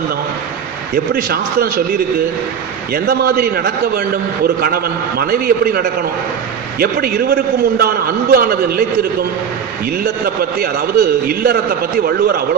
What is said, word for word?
எப்படி சாஸ்திரம் சொல்லியிருக்கு, எந்த மாதிரி நடக்க வேண்டும், ஒரு கணவன் மனைவி எப்படி நடக்கணும், எப்படி இருவருக்கும் உண்டான அன்பு ஆனது நிலைத்திருக்கும், இல்லத்தை பற்றி, அதாவது இல்லறத்தை பற்றி வள்ளுவர் அவ்வளோ